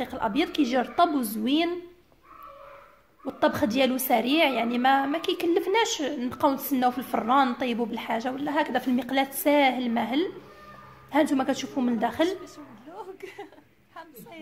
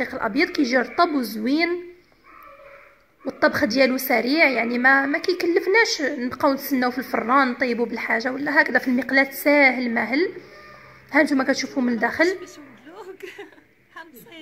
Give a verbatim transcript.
الدقيق الابيض كيجي رطب وزوين والطبخ ديالو سريع، يعني ما ما كيكلفناش نبقاو نتسناو في الفران نطيبو بالحاجه ولا هكذا. في المقلاة ساهل ماهل. ها نتوما كتشوفوا من الداخل